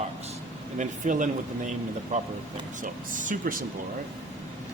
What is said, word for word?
box, and then fill in with the name and the proper thing. So super simple, right?